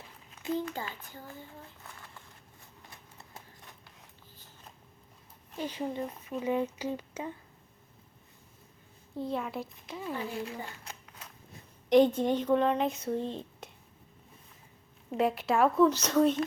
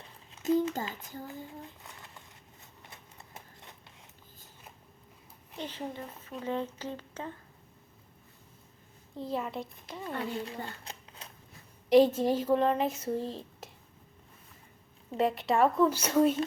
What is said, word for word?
তিনটা আছে মনে হয়। এই সুন্দর ফুলের ক্লিপটা, এই আরেকটা, এই জিনিসগুলো অনেক সুইট, ব্যাগটাও খুব সুইট।